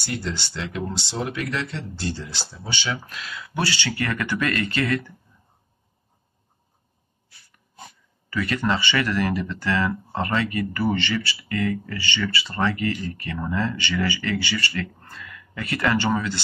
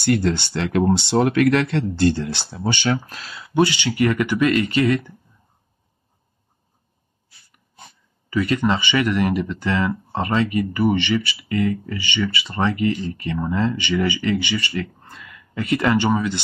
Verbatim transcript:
سی درسته که با مثال پیک در که دی درسته باشه باشه چونکه هکه تو به ایکیت تو ایکیت نقشه داده اینده بتن راگی دو جیبچت ایک جیبچت راگی ایکی مونه جیرج ایک جیبچت ایک اکید انجام وید